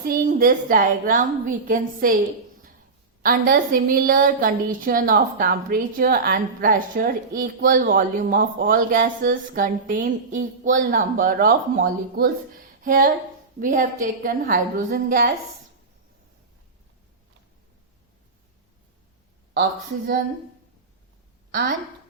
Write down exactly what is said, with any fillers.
Seeing this diagram, we can say under similar condition of temperature and pressure, equal volume of all gases contain equal number of molecules. Here we have taken hydrogen gas, oxygen and